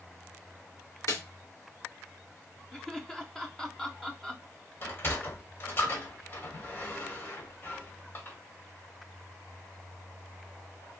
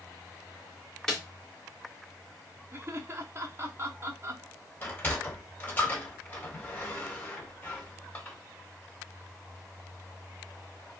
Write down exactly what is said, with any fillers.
(no speech)